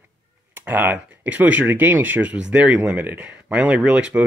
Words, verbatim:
uh, exposure to gaming shares was very limited. My only real exposure